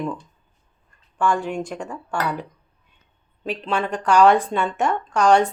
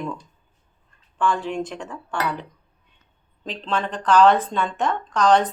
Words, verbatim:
పాలు చూపించే కదా పాలు మీకు మనకు కావాల్సినంత కావాల్సిన